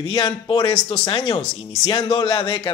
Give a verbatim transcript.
vivían por estos años, iniciando la década